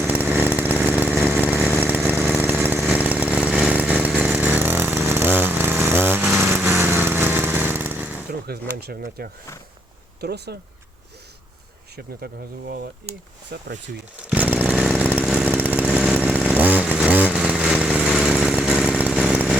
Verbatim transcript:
Трохи зменшив натяг троса, щоб не так газувало, і все працює.